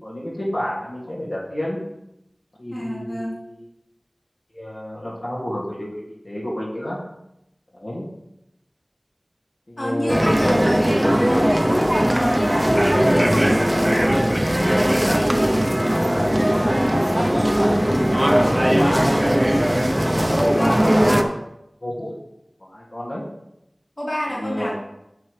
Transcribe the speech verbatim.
Có những cái phiên bản mình sẽ phải trả tiền, thì À, vâng. thì, ờ, làm sao phù hợp với điều kiện kinh tế của mình nữa. Đấy. Thì, Ờ, như anh vừa nói đấy là anh rất là nói là anh có thể chia sẻ cho em một cái ví dụ như là cô của có hai con đấy. Cô ba là con thì, nào?